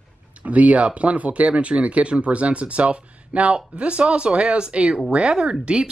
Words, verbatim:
the uh, plentiful cabinetry in the kitchen presents itself. Now, this also has a rather deep